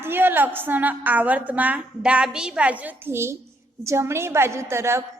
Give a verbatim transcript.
લક્ષણો આવર્તમાં ડાબી બાજુથી જમણી બાજુ તરફ